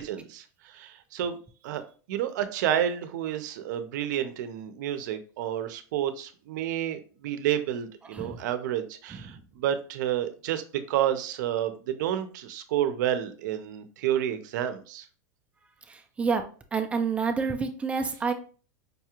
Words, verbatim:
legends. So, uh, you know, a child who is uh, brilliant in music or sports may be labeled, you know, average, but uh, just because uh, they don't score well in theory exams. Yep, and another weakness I